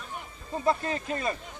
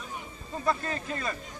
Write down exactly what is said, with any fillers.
Kom back here, Keelan.